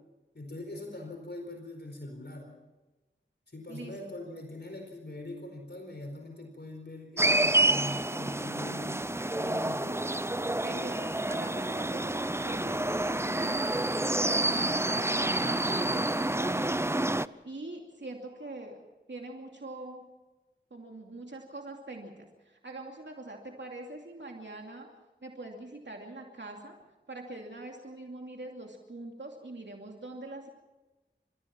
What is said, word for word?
Entonces, eso también lo puedes ver desde el celular. Si pasó de Listo. todo, tienes el X V R conectado, inmediatamente puedes ver el estacionamiento que hay cerca. Ahí tienes como la configuración que quieres. Y siento que tiene mucho, como muchas cosas técnicas. Hagamos una cosa, ¿te parece si mañana me puedes visitar en la casa para que de una vez tú mismo mires los puntos y miremos dónde las